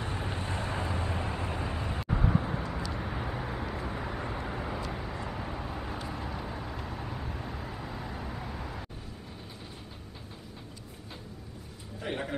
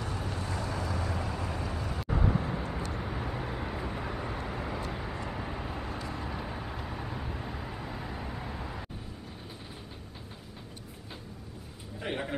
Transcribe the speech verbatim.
Hey, how can I